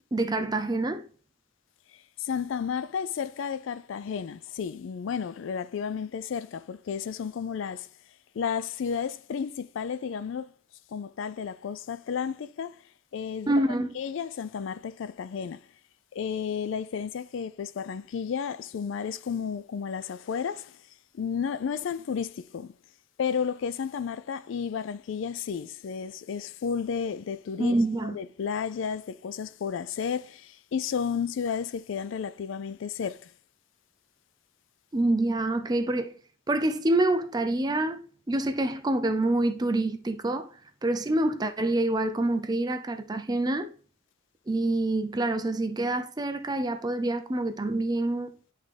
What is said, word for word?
de Cartagena? Santa Marta es cerca de Cartagena, sí, bueno, relativamente cerca, porque esas son como las, las ciudades principales, digamos, como tal, de la costa atlántica, es Ujú. Barranquilla, Santa Marta y Cartagena. Eh, la diferencia que pues Barranquilla, su mar es como, como a las afueras, no, no es tan turístico, pero lo que es Santa Marta y Barranquilla sí, es, es full de, de Mm, turismo, ya. de playas, de cosas por hacer y son ciudades que quedan relativamente cerca. Ya, ok, porque, porque sí me gustaría, yo sé que es como que muy turístico, pero sí me gustaría igual como que ir a Cartagena y claro, o sea, si queda cerca ya podría como que también